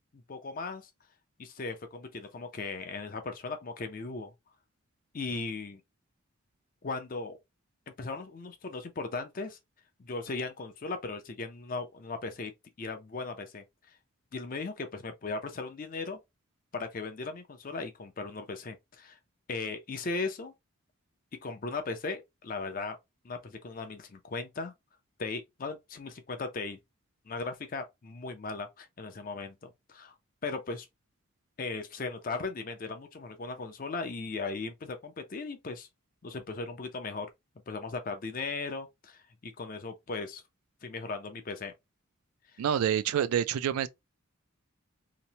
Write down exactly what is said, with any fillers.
un poco más y se fue convirtiendo como que en esa persona, como que mi dúo. Y cuando empezaron unos, unos torneos importantes, yo seguía en consola, pero él seguía en una, en una P C y era buena P C. Y él me dijo que pues me podía prestar un dinero para que vendiera mi consola y comprar una P C. Eh, hice eso y compré una P C, la verdad, una P C con una mil cincuenta Ti, una mil cincuenta Ti, una gráfica muy mala en ese momento. Pero pues eh, se notaba el rendimiento, era mucho mejor que una consola y ahí empecé a competir y pues nos empezó a ir un poquito mejor. Empezamos a sacar dinero y con eso pues fui mejorando mi P C. No, de hecho, de hecho yo me